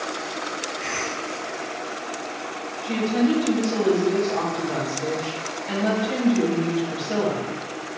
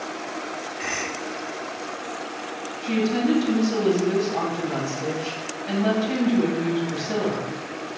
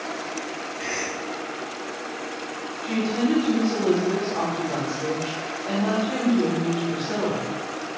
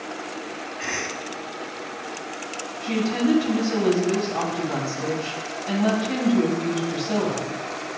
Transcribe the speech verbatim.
He attended to Miss Elizabeth's opulence stitch, and left him to amuse Priscilla.